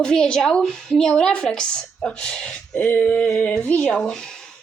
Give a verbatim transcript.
Wiedział, miał refleks, yy, widział.